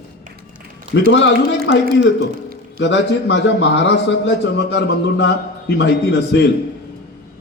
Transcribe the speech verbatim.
मी तुम्हाला अजून एक माहिती देतो, कदाचित माझ्या महाराष्ट्रातल्या चर्मकार बंधूंना ही माहिती नसेल.